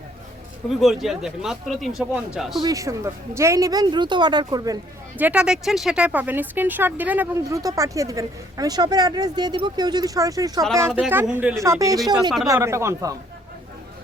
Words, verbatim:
খুবই গর্জিয়াস, দেখেন মাত্র তিনশো পঞ্চাশ। খুবই সুন্দর, যেই নেবেন দ্রুত অর্ডার করবেন, যেটা দেখছেন সেটাই পাবেন, স্ক্রিনশট দিবেন এবং দ্রুত পাঠিয়ে দিবেন। আমি শপের অ্যাড্রেস দিয়ে দিব, কেউ যদি সরাসরি শপে আসতে চান শপে এসেও নিতে পারবেন।